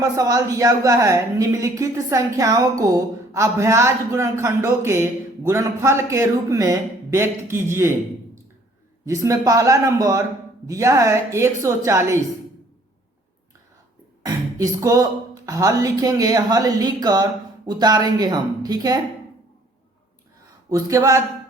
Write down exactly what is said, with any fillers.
सवाल दिया हुआ है, निम्नलिखित संख्याओं को अभाज्य गुणनखंडों के गुणनफल के रूप में व्यक्त कीजिए। जिसमें पहला नंबर दिया है एक सौ चालीस। इसको हल लिखेंगे, हल लिखकर उतारेंगे हम, ठीक है। उसके बाद